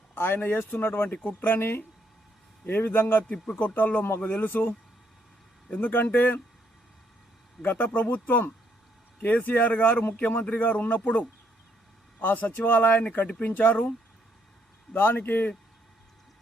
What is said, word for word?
ఆయన చేస్తున్నటువంటి కుట్రని ఏ విధంగా తిప్పికొట్టాలో మాకు తెలుసు. ఎందుకంటే గత ప్రభుత్వం కేసీఆర్ గారు ముఖ్యమంత్రి గారు ఉన్నప్పుడు ఆ సచివాలయాన్ని కట్టించారు. దానికి